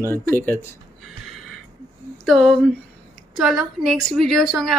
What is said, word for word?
না ঠিক আছে তো চলো নেক্সট ভিডিওর সঙ্গে